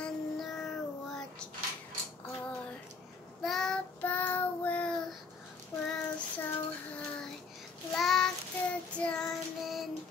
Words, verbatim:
wonder what are the bow will so high, like the diamond